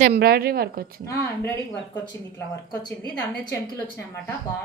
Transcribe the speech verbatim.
Embroidery work వచ్చింది embroidery work వచ్చింది ఇట్లా వర్క్ వచ్చింది దాని మీద చెమ్కిలు వచ్చినాయి అన్నమాట.